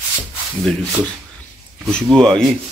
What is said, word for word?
근데 जिसको खुशबू आ गई